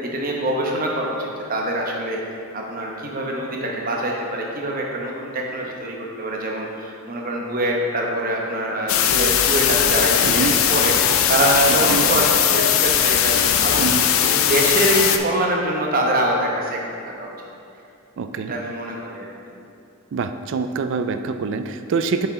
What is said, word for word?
এটা নিয়ে গবেষণা করা উচিত যে তাদের আসলে আপনার কিভাবে নদীটাকে বাঁচাইতে পারে, কিভাবে একটা নতুন টেকনোলজি তৈরি করতে পারে। যেমন মনে করেন ডুয়েট, তারপরে আপনার তারা দেশের কল্যাণের জন্য তাদের আলাদা একটা সেক্টর থাকা উচিত। ওকে, মনে করেন বাহ, চমৎকারভাবে ব্যাখ্যা করলেন। তো সেক্ষেত্রে